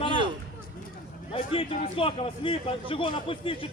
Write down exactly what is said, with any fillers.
Найдите высокого, слипа, Жигон, опустите.